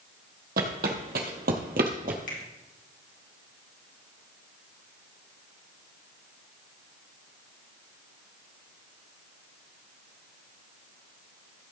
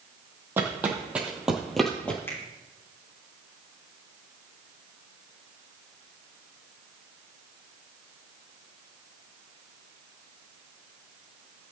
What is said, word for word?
(no speech)